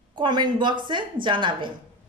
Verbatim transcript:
Comment বক্সে জানাবেন।